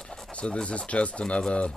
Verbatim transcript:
So this is just another